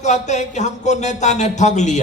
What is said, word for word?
कहते हैं कि हमको नेता ने ठग लिया।